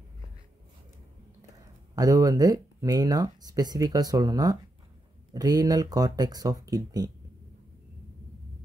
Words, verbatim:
அது வந்து மெயினாக ஸ்பெசிஃபிக்காக சொல்லணும்னா ரீனல் கார்டெக்ஸ் ஆஃப் கிட்னி.